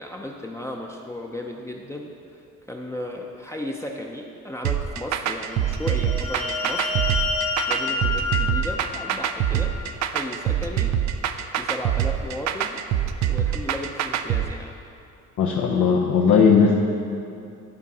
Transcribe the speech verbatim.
عملت معاه مشروع جامد جدًا، كان حي سكني، أنا عملته في مصر يعني مشروعي يعتبر في مصر، مدينة النصر الجديدة على البحر كده، حي سكني بسبعة آلاف مواطن، والحمد لله جبت فيه امتياز يعني. ما شاء الله، والله الناس